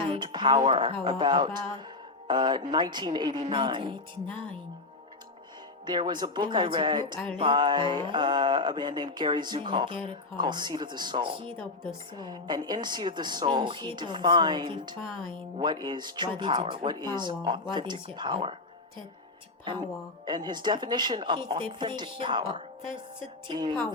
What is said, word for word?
huge power, power about, about uh, nineteen eighty-nine. There was a book I read by, by uh, a man named Gary Zukav called Seed of the Soul. Seed of the Soul. And in Seed of the Soul, in he defined define what is true what power, is what power, is authentic what is power. Authentic power. And, and his definition of his authentic definition power, authentic power